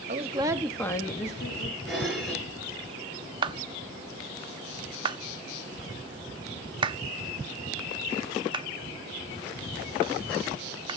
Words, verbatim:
I was glad to find that Mister